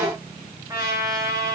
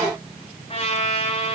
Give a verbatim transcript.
(no speech)